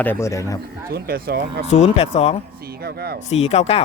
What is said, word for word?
ได้เบอร์ใดนะครับศูนย์แปดสองครับศูนย์แปดสองสี่เก้าเก้าสี่เก้าเก้า